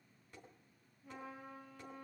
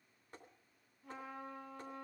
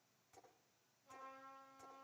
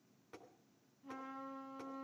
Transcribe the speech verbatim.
(no speech)